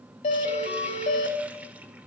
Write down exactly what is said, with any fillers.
(no speech)